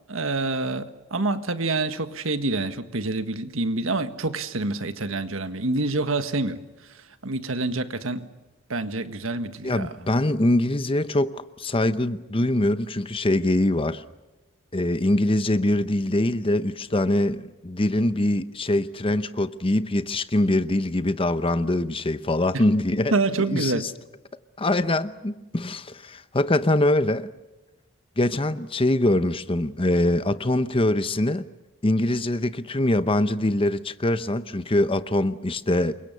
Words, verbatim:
Ee, ama tabii yani çok şey değil yani çok becerebildiğim bir ama çok isterim mesela İtalyanca öğrenmeyi. İngilizce o kadar sevmiyorum. Ama İtalyanca hakikaten bence güzel bir dil Ya ya. ben İngilizceye çok saygı duymuyorum çünkü şey geyiği var. Ee, İngilizce bir dil değil de üç tane dilin bir şey trench coat giyip yetişkin bir dil gibi davrandığı bir şey falan diye. Çok Üst güzel. üste. Aynen. Hakikaten öyle. Geçen şeyi görmüştüm. Ee, atom teorisini İngilizce'deki tüm yabancı dilleri çıkarsan çünkü atom işte